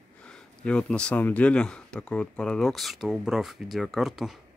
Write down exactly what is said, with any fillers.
И вот на самом деле такой вот парадокс, что убрав видеокарту,